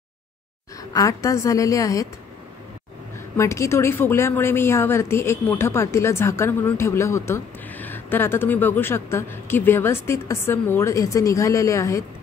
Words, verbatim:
आठ तास झालेले आहेत। मटकी थोडी फुगल्यामुळे मी यावरती एक मोठं पातेलं झाकण म्हणून ठेवलं होतं। तर आता तुम्ही बघू शकता की व्यवस्थित असं मोड याचे निघालेले आहेत।